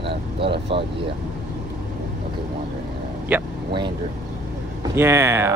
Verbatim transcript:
I thought I thought, yeah. Okay, wandering around. Yep. Wander. Yeah.